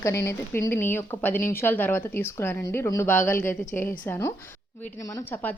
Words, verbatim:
ఇంకా నేనైతే పిండిని ఒక పది నిమిషాల తర్వాత తీసుకున్నానండి. రెండు భాగాలుగా అయితే చేసేసాను. వీటిని మనం చపాతీ